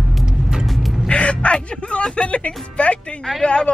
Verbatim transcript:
I just wasn't expecting you I to have a